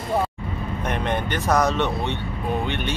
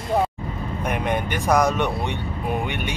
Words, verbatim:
Hey man, this how it look when we when we leave.